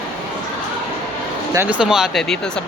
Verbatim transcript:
Saan gusto mo ate? Dito sa